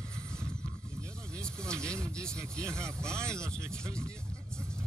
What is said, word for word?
Primeira vez que eu andei num disco aqui, rapaz, achei que eu ia...